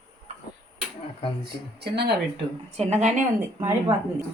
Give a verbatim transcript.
చిన్నగా పెట్టు. చిన్నగానే ఉంది, మాడిపోతుంది.